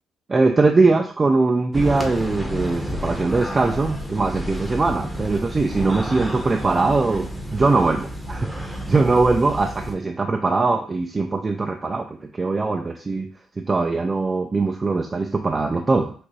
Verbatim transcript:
Eh, tres días con un día de, de separación de descanso y más el fin de semana. Pero eso sí, si no me siento preparado, yo no vuelvo. Yo no vuelvo hasta que me sienta preparado y cien por ciento reparado, porque ¿qué voy a volver si, si todavía no, mi músculo no está listo para darlo todo?